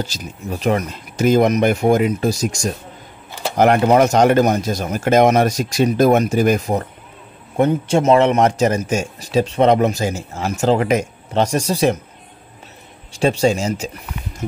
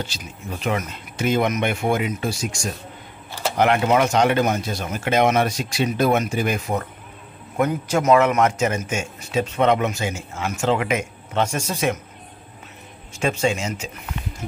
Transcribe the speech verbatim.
వచ్చింది. ఇదిగో చూడండి, three one by four into six అలాంటి మోడల్స్ ఆల్రెడీ మనం చేసాం. ఇక్కడ ఏమన్నారు, six into one three by four. కొంచెం మోడల్ మార్చారు అంతే, స్టెప్స్ ప్రాబ్లమ్స్ అయినాయి. ఆన్సర్ ఒకటే, ప్రాసెస్ సేమ్, స్టెప్స్ అయినాయి అంతే.